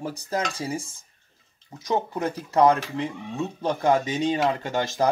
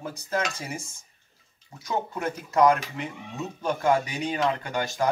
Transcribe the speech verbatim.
yapmak isterseniz bu çok pratik tarifimi mutlaka deneyin arkadaşlar.